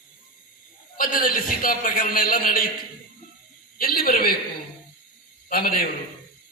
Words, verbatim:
ಮಧ್ಯದಲ್ಲಿ ಸೀತಾ ಪ್ರಕರಣ ಎಲ್ಲ ನಡೆಯಿತು. ಎಲ್ಲಿ ಬರಬೇಕು ರಾಮದೇವರು?